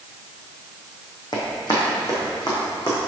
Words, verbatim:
(no speech)